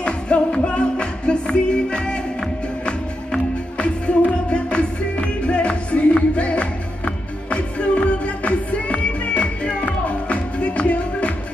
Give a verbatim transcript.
the world that deceives me. It's the world that deceives me. It's the world that deceives me. No, the children.